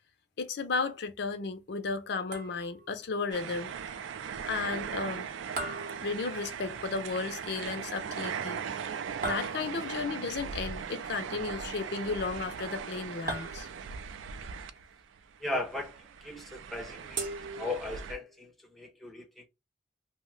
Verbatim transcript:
It's about returning with a calmer mind, a slower rhythm, and a renewed respect for the world scale and subtlety. That kind of journey doesn't end, it continues shaping you long after the plane lands. Yeah, what keeps surprising me is how Iceland seems to make you rethink